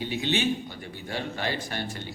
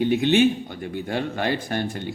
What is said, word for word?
लिख ली और जब इधर राइट साइड से लिख